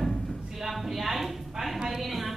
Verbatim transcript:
Si lo ampliáis, ¿vale? Ahí vienen